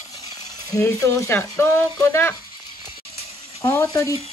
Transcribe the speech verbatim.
清掃車どこだ？大鳥